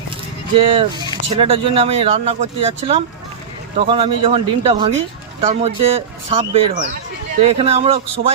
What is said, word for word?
যে ছেলেটার জন্য আমি রান্না করতে যাচ্ছিলাম, তখন আমি যখন ডিমটা ভাঙি তার মধ্যে সাপ বের হয়। তো এখানে আমরা সবাই